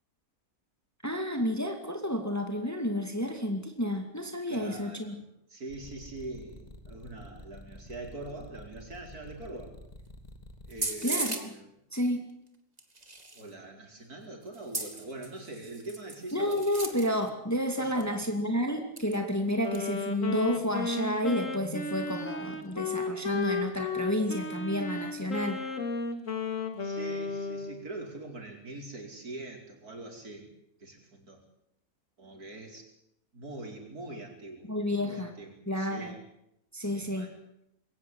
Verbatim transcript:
Ah, mirá, Córdoba con la primera universidad argentina. No sabía eso, che. Claro. Sí, sí, sí. Una, la Universidad de Córdoba, la Universidad Nacional de Córdoba. Claro, Eh, sí. o la Nacional de Córdoba u otra. Bueno, no sé, el tema se No, hizo, no, pero debe ser la nacional, que la primera que se fundó fue allá y después se fue como desarrollando en otras provincias también la nacional. sí, sí, sí, creo que fue como en el mil seiscientos o algo así que se fundó. Como que es muy, muy antiguo, Muy muy vieja, antiguo. claro. Sí, Sí, sí, sí. bueno.